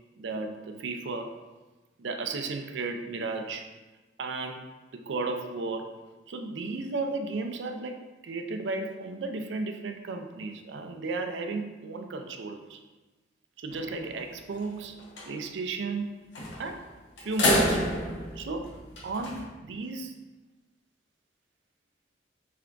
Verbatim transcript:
that the FIFA, the Assassin's Creed Mirage, and the God of War. So these are the games are like created by from the different different companies, and they are having own consoles. So just like Xbox, PlayStation, and few more. So on these